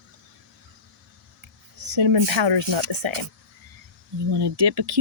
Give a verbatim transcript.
Cinnamon powder is not the same. You want to dip a